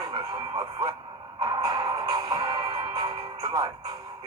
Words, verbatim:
Tonight.